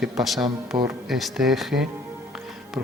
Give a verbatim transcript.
que pasan por este eje, por